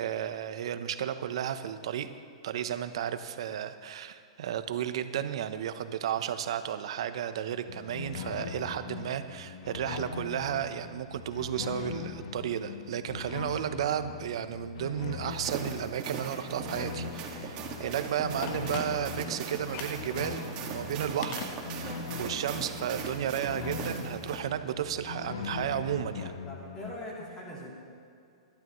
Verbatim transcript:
آه، هي المشكلة كلها في الطريق. الطريق زي ما انت عارف آه، آه، طويل جدا، يعني بياخد بتاع عشر ساعات ولا حاجة، ده غير الكماين. فإلى حد ما الرحلة كلها يعني ممكن تبوظ بسبب ال- الطريق ده. لكن خليني أقول لك ده يعني من ضمن أحسن الأماكن اللي أنا رحتها في حياتي. هناك بقى يا معلم بقى ميكس كده ما بين الجبال وما بين البحر والشمس، فالدنيا رايقة جدا. هتروح هناك بتفصل ح- عن الحياة عموما يعني. طب ايه رأيك في حاجة زي كده؟